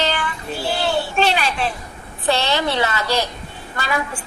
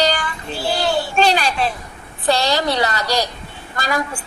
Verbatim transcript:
Clean అయిపోయింది. Same ఇలాగే మనం